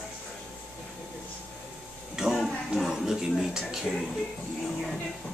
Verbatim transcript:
don't, you know, look at me to carry, you know,